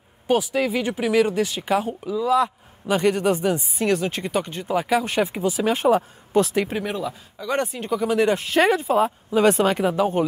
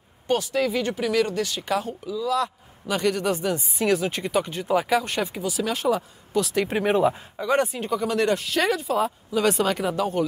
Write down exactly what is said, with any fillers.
Postei vídeo primeiro deste carro lá na rede das dancinhas, no TikTok, digita lá, carro-chefe, que você me acha lá. Postei primeiro lá. Agora sim, de qualquer maneira, chega de falar, vamos levar essa máquina a dar um rolê.